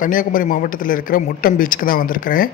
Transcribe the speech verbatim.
கன்னியாகுமரி மாவட்டத்தில் இருக்கிற முட்டம் பீச்சுக்கு தான் வந்திருக்கிறேன்.